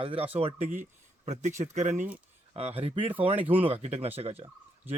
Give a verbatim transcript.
मला तर असं वाटतं की प्रत्येक शेतकऱ्यांनी रिपीटेड फवारणी घेऊ नका कीटकनाशकाच्या.